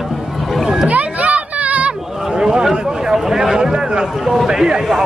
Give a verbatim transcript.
Jedziemy!